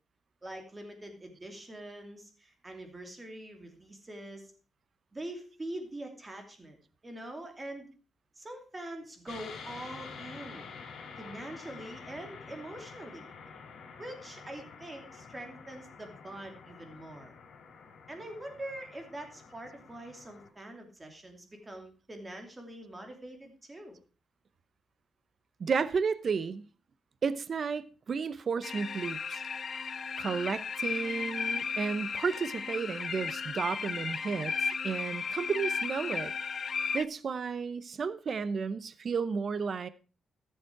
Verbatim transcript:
like limited editions, anniversary releases. They feed the attachment, you know, and some fans go all in financially and emotionally, which I think strengthens the bond even more. And I wonder if that's part of why some fan obsessions become financially motivated too. Definitely. It's like reinforcement loops. Collecting and participating gives dopamine hits, and companies know it. That's why some fandoms feel more like